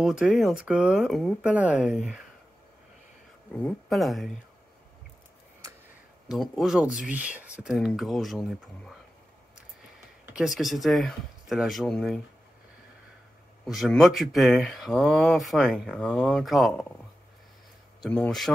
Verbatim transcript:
beauté en tout cas. Ouh, palais. Ouh, palais. Donc aujourd'hui, c'était une grosse journée pour moi. Qu'est-ce que c'était? C'était la journée où je m'occupais, enfin, encore, de mon champ.